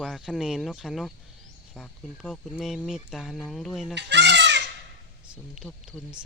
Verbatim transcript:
กว่าคะแนนเนาะค่ะเนาะฝากคุณพ่อคุณแม่เมตตาน้องด้วยนะคะสมทบทุน